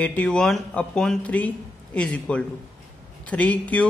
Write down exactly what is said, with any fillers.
eighty-one upon three is equal to three cube